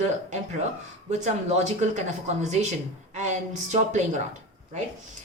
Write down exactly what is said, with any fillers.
the emperor with some logical kind of a conversation and stop playing around, right?